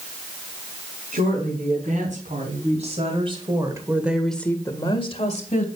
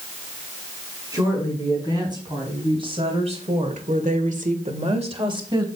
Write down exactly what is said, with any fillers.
Shortly, the advance party reached Sutter's Fort, where they received the most hospitable